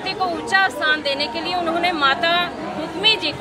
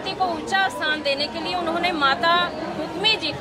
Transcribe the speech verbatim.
को ऊंचा स्थान देने के लिए उन्होंने माता हुतमी जी